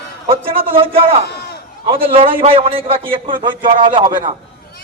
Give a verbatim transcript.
হচ্ছে না তো ধৈর্য হারা? আমাদের লড়াই ভাই অনেক বাকি, একটু ধৈর্য হারা হলে হবে না।